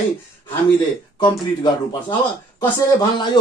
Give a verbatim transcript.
हामीले कम्प्लिट गर्नुपर्छ। अब कसैले भन्ला यो